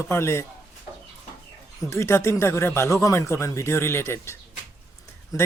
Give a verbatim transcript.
পারলে দুইটা তিনটা করে ভালো কমেন্ট করবেন ভিডিও রিলেটেড।